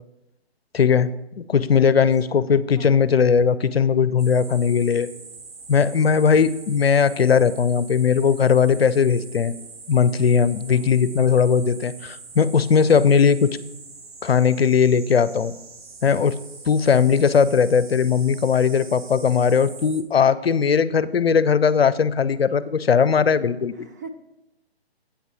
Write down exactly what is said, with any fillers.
ठीक है, कुछ मिलेगा नहीं उसको, फिर किचन में चला जाएगा, किचन में कुछ ढूंढेगा खाने के लिए। मैं मैं भाई, मैं अकेला रहता हूँ यहाँ पे, मेरे को घर वाले पैसे भेजते हैं मंथली या वीकली, जितना भी थोड़ा बहुत देते हैं। मैं उसमें से अपने लिए कुछ खाने के लिए लेके आता हूँ। हैं, और तू फैमिली के साथ रहता है, तेरे मम्मी कमा रही, तेरे पापा कमा रहे, और तू आके मेरे घर पे मेरे घर का राशन खाली कर रहा है, तो को शर्म आ रहा है बिल्कुल भी?